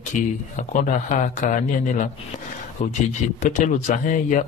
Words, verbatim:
ki akonda ha ka ni ni la ojiji petelu zahen ya